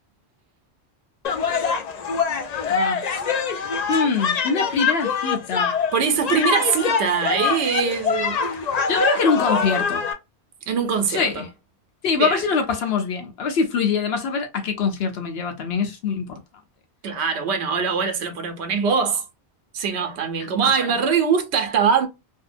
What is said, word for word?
Hmm, una primera cita. Por eso, primera cita. Eh. Yo creo que en un concierto. En un concierto. Sí, sí, a ver si nos lo pasamos bien. A ver si fluye. Y además, a ver a qué concierto me lleva también. Eso es muy importante. Claro, bueno, ahora bueno, se lo propones vos. Si no, también. Como, ay, me re gusta esta banda.